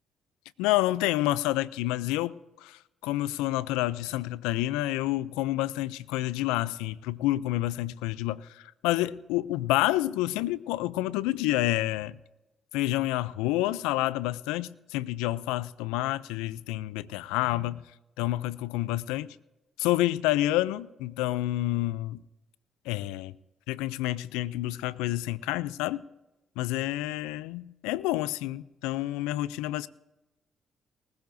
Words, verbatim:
Não, não tem uma só daqui, mas eu, como eu sou natural de Santa Catarina, eu como bastante coisa de lá, assim, procuro comer bastante coisa de lá. Mas eh, o, o básico eu sempre co- eu como todo dia, é feijão e arroz, salada bastante, sempre de alface, tomate, às vezes tem beterraba, então é uma coisa que eu como bastante. Sou vegetariano, então é, frequentemente eu tenho que buscar coisas sem carne, sabe? Mas é, é bom, assim. Então, minha rotina é basicamente.